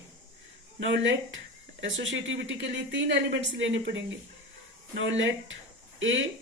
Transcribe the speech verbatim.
Now let associativity के लिए तीन एलिमेंट्स लेने पड़ेंगे. नाउ लेट ए